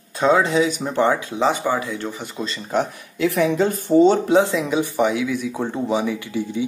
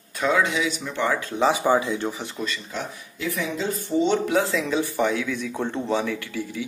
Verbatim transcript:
Third है इसमें part, last part है जो फर्स्ट क्वेश्चन का। If angle four plus angle five is equal to one eighty degree